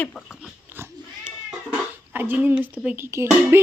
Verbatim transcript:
आजीने मस्तपैकी केली